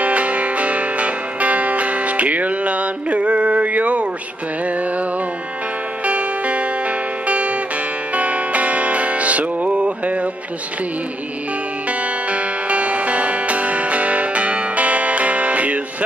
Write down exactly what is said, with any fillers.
Still under your spell. So helplessly.